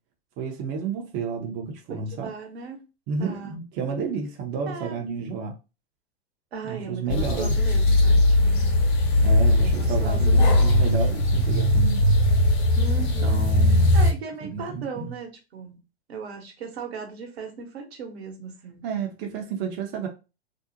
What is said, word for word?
Foi esse mesmo buffet lá do Boca de Foi Fumo, de sabe? lá, né? Uhum. Ah, Que é uma delícia, adoro é. salgadinho de lá. Ai, é Acho os muito melhores. gostoso mesmo, Tati. É, eu É acho os salgados gostoso os mesmo. melhores assim que eu já comi. Uhum. Então, É, e é meio padrão, né? Tipo, eu acho que é salgado de festa infantil mesmo, assim. é, porque festa infantil é salgado.